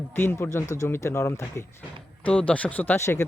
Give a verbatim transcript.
দিন পর্যন্ত জমিতে নরম থাকে। তো দর্শক শ্রোতা, সেক্ষেত্রে